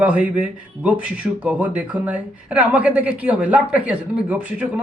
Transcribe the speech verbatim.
হইবে গোপ শিশু কহ দেখো নাই। আরে আমাকে দেখে কি হবে, লাভটা কি আছে? তুমি গোপ শিশু